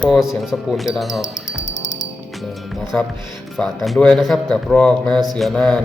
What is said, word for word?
ก็เสียงสปูนจะดังออกนะครับฝากกันด้วยนะครับกับรอกหน้าเสียหน้า